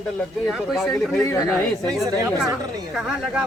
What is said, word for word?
लग गई, यहाँ कोई सेंटर नहीं लगा। नहीं, सेंटर नहीं, कहाँ लगा